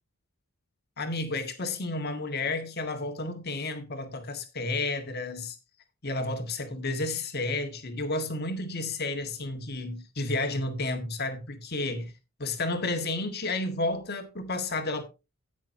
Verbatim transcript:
Amigo, é tipo assim, uma mulher que ela volta no tempo, ela toca as pedras, e ela volta pro século dezessete. E eu gosto muito de série, assim, que, de viagem no tempo, sabe? Porque você tá no presente, aí volta pro passado. Ela